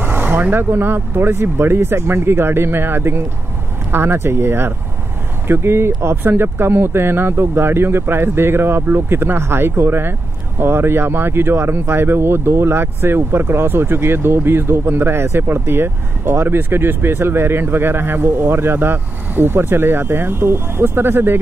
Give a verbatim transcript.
Honda को ना थोड़ी सी बड़ी सेगमेंट की गाड़ी में आई थिंक आना चाहिए यार, क्योंकि ऑप्शन जब कम होते हैं ना तो गाड़ियों के प्राइस देख रहे हो आप लोग कितना हाइक हो रहे हैं। और यामाहा की जो आर वन फाइव है वो दो लाख से ऊपर क्रॉस हो चुकी है, दो बीस दो पंद्रह ऐसे पड़ती है। और भी इसके जो स्पेशल वेरिएंट वगैरह हैं वो और ज़्यादा ऊपर चले जाते हैं। तो उस तरह से देख